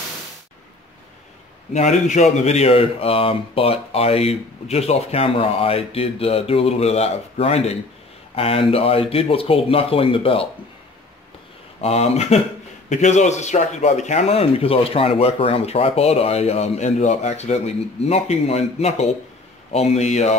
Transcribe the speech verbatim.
Now, I didn't show it in the video, um, but I, just off camera, I did uh, do a little bit of that of grinding, and I did what's called knuckling the belt. Um, because I was distracted by the camera and because I was trying to work around the tripod, I um, ended up accidentally knocking my knuckle on the uh,